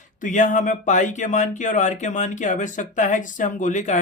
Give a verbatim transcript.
तो यहाँ हमें पाई के मान की और आर के मान की आवश्यकता है, जिससे हम गोले का